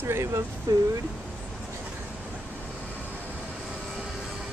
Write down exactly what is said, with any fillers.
Stream of food.